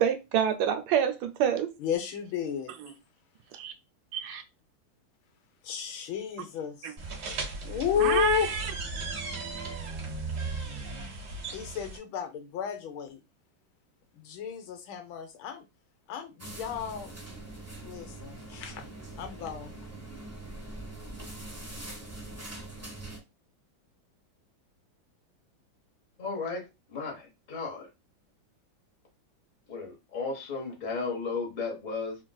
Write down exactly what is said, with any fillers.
thank God that I passed the test. Yes, you did. Jesus. Woo. He said you about to graduate. Jesus have mercy. I'm, I'm, y'all, listen, I'm gone. All right, my God. What an awesome download that was.